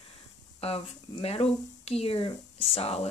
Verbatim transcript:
of Metal Gear Solid